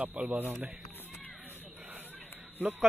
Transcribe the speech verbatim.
kapal ba daw de. Look